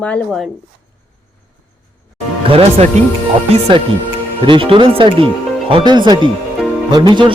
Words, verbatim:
मालवण. घरासाठी, ऑफिससाठी, रेस्टॉरंटसाठी, हॉटेलसाठी, फर्निचर